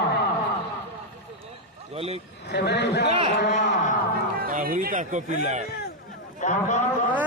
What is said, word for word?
Ahorita copila.